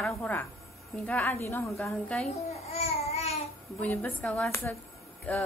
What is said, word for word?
hora. Nika adi no hangka hangkai bunyi bes kawasak